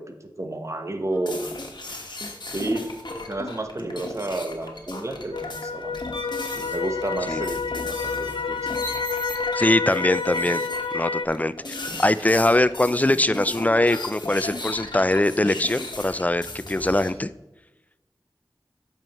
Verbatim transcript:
como algo, sí, se me hace más peligrosa la jungla que la sabana. Me gusta más sí. el clima. Sí, también, también. No, totalmente. Ahí te deja ver cuando seleccionas una E, como cuál es el porcentaje de, de elección para saber qué piensa la gente.